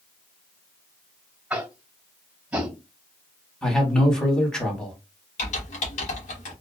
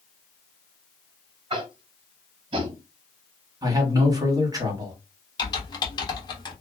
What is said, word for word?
I had no further trouble.